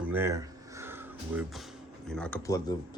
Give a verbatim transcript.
From there, we, you know, I could plug the